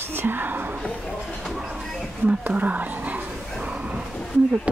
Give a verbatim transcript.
Натуральный. Ну, тут